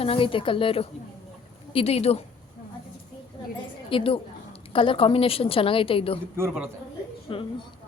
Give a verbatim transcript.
ಚೆನ್ನಾಗೈತೆ ಕಲರು. ಇದು ಇದು ಇದು ಕಲರ್ ಕಾಂಬಿನೇಷನ್ ಚೆನ್ನಾಗೈತೆ. ಇದು ಪ್ಯೂರ್ ಬರುತ್ತೆ. ಹ್ಞೂ